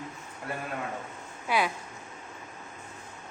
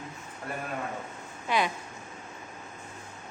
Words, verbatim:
ഏ